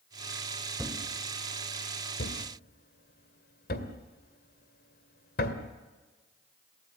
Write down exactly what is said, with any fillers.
(no speech)